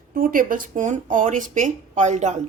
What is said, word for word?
to table spoon और इस पे ऑयल डाल